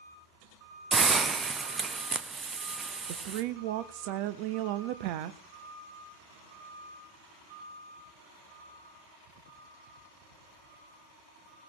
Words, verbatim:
The three walk silently along the path.